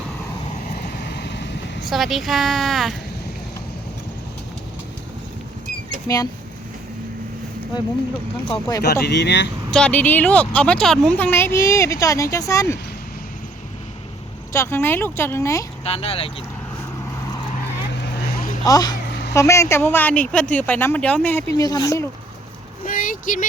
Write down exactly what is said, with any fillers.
สวัสดีค่ะแมนไว้มุมทั้งกอกล้วยจอดดีๆเนี่ยจอดดีๆลูกเอามาจอดมุมทางไหนพี่ไปจอดอย่างจะสั้นจอดทางไหนลูกจอดทางไหนตานได้อะไรกินอ๋อของแม่แต่เมื่อวานนี่เพื่อนถือไปน้ำมันเดี๋ยวแม่ให้พี่มิวทำนี่ลูกไม่กินไม่